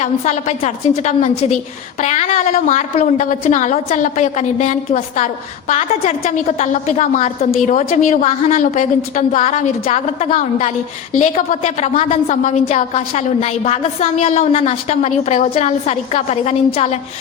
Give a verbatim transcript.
అంశాలపై చర్చించడం మంచిది. ప్రయాణాలలో మార్పులు ఉండవచ్చును. ఆలోచనలపై ఒక నిర్ణయానికి వస్తారు. పాత చర్చ మీకు తలనొప్పిగా మారుతుంది. ఈ రోజు మీరు వాహనాలను ఉపయోగించడం ద్వారా మీరు జాగ్రత్తగా ఉండాలి, లేకపోతే ప్రమాదం సంభవించే అవకాశాలు ఉన్నాయి. భాగస్వామ్యాల్లో ఉన్న నష్టం మరియు ప్రయోజనాలు సరిగ్గా పరిగణించాలి